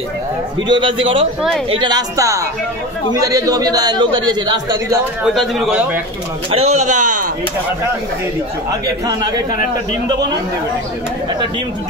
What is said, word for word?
video pass দিয়ে করো এইটা রাস্তা তুমি দাঁড়িয়ে তোমার পিছনে লোক দাঁড়িয়ে আছে রাস্তা দিয়ে যাও ওই পাশে ভিডিও করো আরে ও দাদা আগে খান আগে খান একটা ডিম দেবো না একটা ডিম